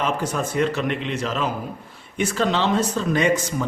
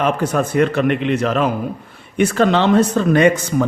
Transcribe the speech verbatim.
आपके साथ शेयर करने के लिए जा रहा हूँ। इसका नाम है सर नेक्स मनी।